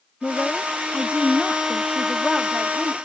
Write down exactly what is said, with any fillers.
Marilla, I do not think she's a well-bred woman.